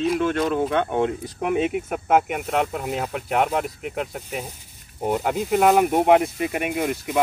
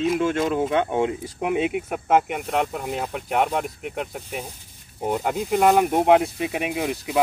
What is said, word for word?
तीन डोज और होगा और इसको हम एक एक सप्ताह के अंतराल पर हम यहाँ पर चार बार स्प्रे कर सकते हैं। और अभी फ़िलहाल हम दो बार स्प्रे करेंगे और इसके बाद